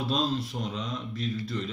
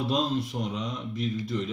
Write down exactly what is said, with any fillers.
Ondan sonra bir video ile